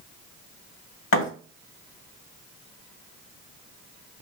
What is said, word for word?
(no speech)